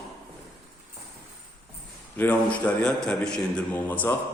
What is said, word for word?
Real müştəriyə təbii ki, endirmə olunacaq.